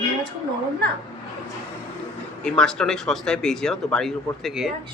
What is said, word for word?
মাছ খুব নরম না। এই মাছটা অনেক সস্তায় পেয়েছি জানো তো, বাড়ির উপর থেকে